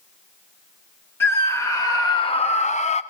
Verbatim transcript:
(no speech)